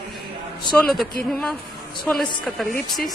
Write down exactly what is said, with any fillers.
σε όλο το κίνημα, σε όλες τις καταλήψεις.